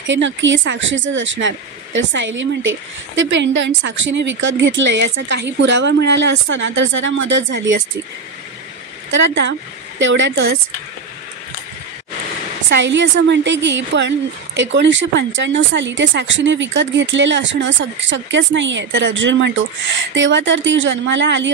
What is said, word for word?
हे नक्की साक्षीचंच असणार. तर सायली म्हणते ते पेंडंट साक्षीने विकत घेतलंय याचा काही पुरावा मिळाला असताना तर जरा मदत झाली असती. तर आता तेवढ्यातच सायली असं म्हणते की पण एकोणीसशे पंच्याण्णव साली ते साक्षीने विकत घेतलेलं असणं शक्यच नाही आहे. तर अर्जुन म्हणतो तेव्हा तर ती जन्माला आली